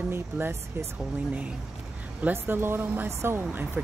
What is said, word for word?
me bless his holy name. Bless the Lord, O my soul, and forget